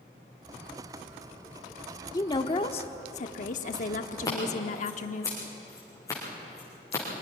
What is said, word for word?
You know, girls, said Grace as they left the gymnasium that afternoon.